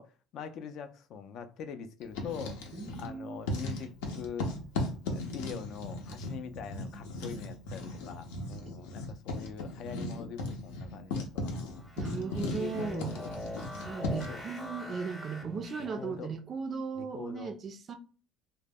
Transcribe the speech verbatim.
マイケル・ジャクソンがテレビつけるとあのミュージックビデオの走りみたいなかっこいいのやったりとか、うん、なんかそういう流行りものでもそんな感じだったな。えー、なんかね面白いなと思ってレコードをね実際